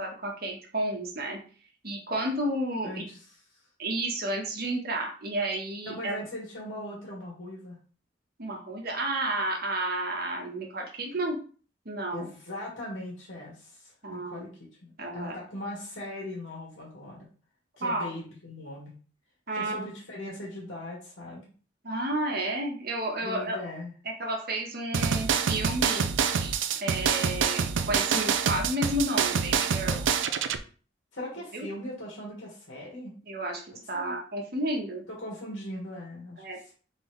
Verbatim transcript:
com a Kate Holmes, né. E quando e Antes. isso, antes de entrar. E Não, aí mas ela antes ele tinha uma outra, uma ruiva. Uma ruiva? Ah, a Nicole Kidman? Não. Exatamente essa, Ah, Nicole Kidman. Ela aham. tá com uma série nova agora, que é Qual? Baby o nome, que é Ah. sobre diferença de idade, sabe. Ah, é? Eu eu eu Baby, é. é que ela fez um filme, eh, com esse quase mesmo nome, Baby Girl. Será que é Viu? filme? Eu tô achando que é série. Eu acho que tu Pode ser. tá confundindo. Tô confundindo, é, acho que É. sim.